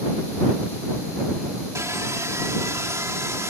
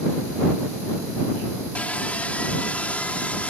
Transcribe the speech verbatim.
(no speech)